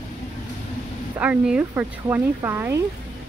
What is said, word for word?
Are new for twenty-five.